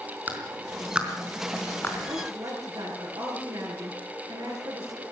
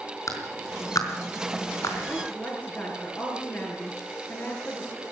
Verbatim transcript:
This is like the guy for all humanity, and that's the